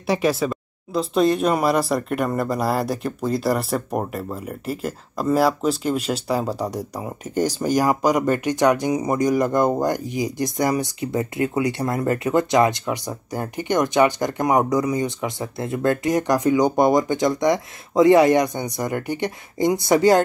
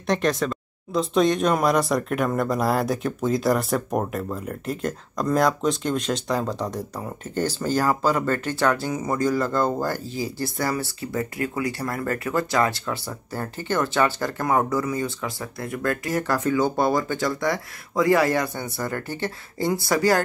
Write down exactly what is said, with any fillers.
देखते हैं कैसे। दोस्तों ये जो हमारा सर्किट हमने बनाया है देखिए पूरी तरह से पोर्टेबल है, ठीक है। अब मैं आपको इसकी विशेषताएं बता देता हूँ, ठीक है। इसमें यहाँ पर बैटरी चार्जिंग मॉड्यूल लगा हुआ है ये, जिससे हम इसकी बैटरी को, लिथियम आयन बैटरी को चार्ज कर सकते हैं, ठीक है। और चार्ज करके हम आउटडोर में यूज़ कर सकते हैं। जो बैटरी है काफ़ी लो पावर पे चलता है और ये आई आर सेंसर है, ठीक है। इन सभी